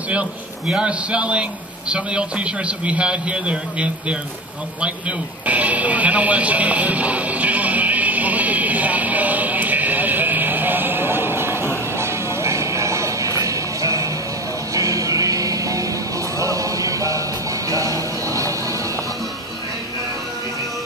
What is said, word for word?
sale. We are selling some of the old t-shirts that we had here. They're in they're like new. N O S